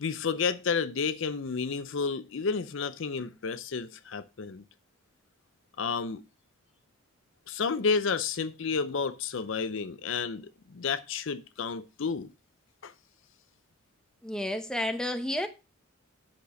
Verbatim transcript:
We forget that a day can be meaningful even if nothing impressive happened. Um, some days are simply about surviving, and that should count too. Yes, and uh, here